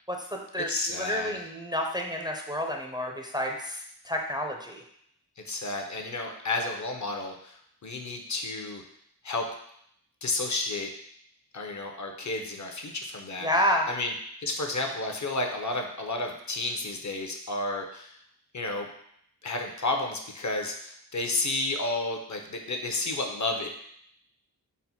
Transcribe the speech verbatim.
What's the It's there's sad. literally nothing in this world anymore besides technology. It's sad, and, you know, as a role model, we need to help dissociate our, you know, our kids and our future from that. I Yeah. mean, just for example, I feel like a lot of a lot of teens these days are, you know, having problems because they see all like, they they they see what love it